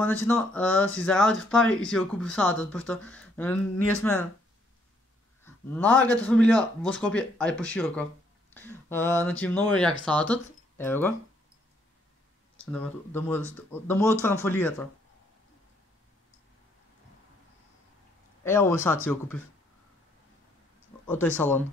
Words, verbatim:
Znači, no, uh, si zaradil v pari i si joj kupio sada, pošto uh, nije s mene. Nagata familija во Скопје, а и пошироко. Uh, значи, много е як салатът. Ево го. Да, да, му, да му отварам фолията. Е, ovo sad си го купив. От тој салон.